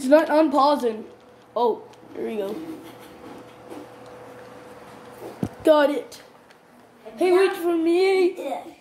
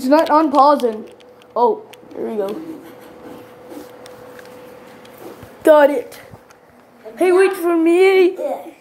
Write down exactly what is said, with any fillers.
It's not unpausing. Oh, there we go. Got it. Hey, wait for me.